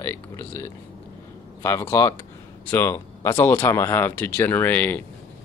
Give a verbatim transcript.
like, what is it, five o'clock? So that's all the time I have to generate